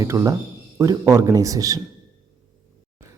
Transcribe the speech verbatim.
ആയിട്ടുള്ള ഒരു ഓർഗനൈസേഷൻ.